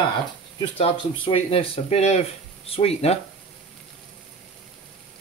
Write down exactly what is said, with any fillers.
Add, just to add some sweetness, a bit of sweetener.